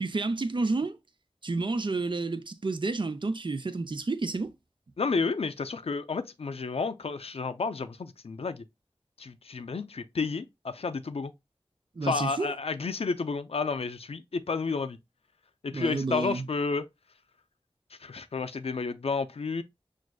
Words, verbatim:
Tu fais un petit plongeon, tu manges le, le petit pause-déj, en même temps tu fais ton petit truc et c'est bon. Non, mais oui, mais je t'assure que, en fait, moi j'ai vraiment, quand j'en parle, j'ai l'impression que c'est une blague. Tu, tu imagines, tu es payé à faire des toboggans. Bah, enfin, c'est fou. À, à glisser des toboggans. Ah non, mais je suis épanoui dans ma vie. Et puis ouais, avec cet bah... argent, je peux... je peux, je peux m'acheter des maillots de bain en plus.